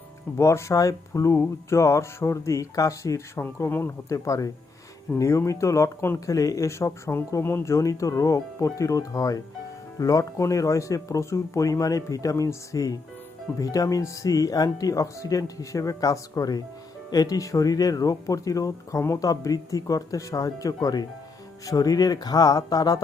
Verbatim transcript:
বর্ষায় ফ্লু, জ্বর, সর্দি, কাশির সংক্রমণ হতে পারে। নিয়মিত লটকন খেলে এসব সংক্রমণজনিত রোগ প্রতিরোধ হয়। লটকনে রয়েছে প্রচুর পরিমাণে vitamin C. Vitamin C antioxidant হিসেবে কাজ করে। এটি শরীরের রোগ প্রতিরোধ ক্ষমতা বৃদ্ধি করতে সাহায্য করে। শরীরের ঘা তাড়াতাড়ি